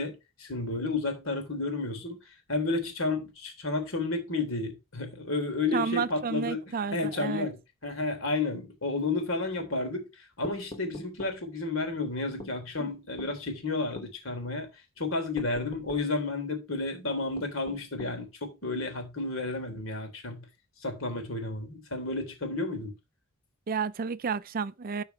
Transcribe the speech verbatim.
Şimdi böyle uzak tarafı görmüyorsun. Hem böyle çan, çanak çömlek miydi? Ö- Öyle bir şey Çamlak patladı. çömlek He tarzı, çamlak. evet. He he aynen. O- Onu falan yapardık. Ama işte bizimkiler çok izin vermiyordu. Ne yazık ki akşam e, biraz çekiniyorlardı çıkarmaya. Çok az giderdim. O yüzden ben de böyle damağımda kalmıştır yani. Çok böyle hakkını veremedim ya akşam saklambaç oynamanın. Sen böyle çıkabiliyor muydun? Ya tabii ki akşam.